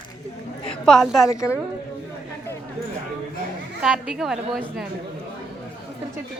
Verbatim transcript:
పాలు తాలికలు కార్తీక వనభోజనాలు.